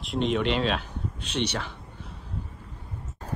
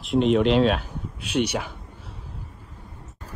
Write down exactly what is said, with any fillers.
距离有点远，试一下。